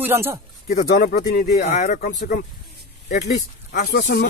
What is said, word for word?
पुगिरहन्छ कि त जनप्रतिनिधि आएर कम से कम एटलिस्ट आश्वासन